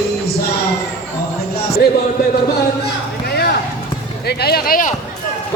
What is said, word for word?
Rebound by Barban. Kaya, kaya, kaya.